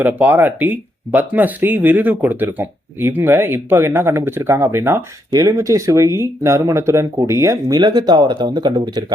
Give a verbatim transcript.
இவரை பாராட்டி பத்மஸ்ரீ விருது கொடுத்திருக்கோம். இவங்க இப்ப என்ன கண்டுபிடிச்சிருக்காங்க அப்படின்னா எலுமிச்சை சுவை நறுமணத்துடன் கூடிய மிளகு தாவரத்தை வந்து கண்டுபிடிச்சிருக்காங்க.